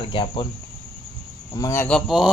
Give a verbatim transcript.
Gyapon. Mga gwapo.